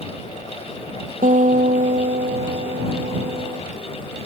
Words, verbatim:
(no speech)